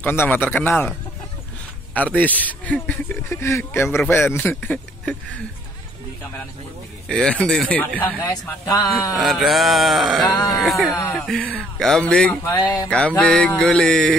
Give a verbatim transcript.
Kon tambah terkenal. Artis. Camper van. Di kamera nih saja. Iya, ini. Madang guys, madang. Madang. Kambing. Kambing guling.